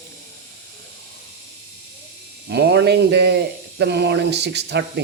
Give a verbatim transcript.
Morning day, the morning six thirty.